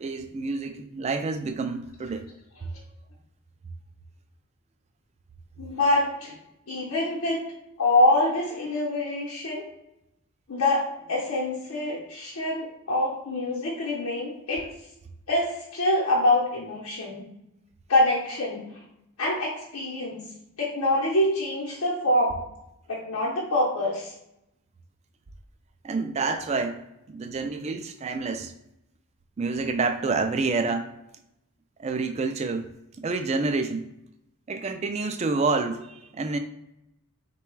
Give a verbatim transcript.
pace music life has become today. But even with all this innovation, the essential of music remain it's is still about emotion, connection, and experience. Technology changed the form, but not the purpose. And that's why the journey feels timeless. Music adapt to every era, every culture, every generation. It continues to evolve and